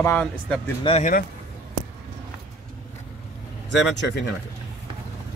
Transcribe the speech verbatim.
طبعا استبدلناه هنا زي ما انتم شايفين هنا كده.